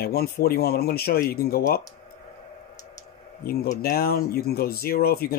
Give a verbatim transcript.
At one forty-one, but I'm going to show you, you can go up, you can go down, you can go zero if you can